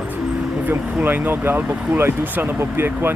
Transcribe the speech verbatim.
Mówią hulaj noga albo hulaj dusza, no bo piekła